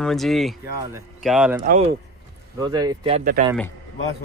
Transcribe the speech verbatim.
जी क्या हाल है क्या हाल है आओ रोज़े इफ्तियार दा टाइम है बस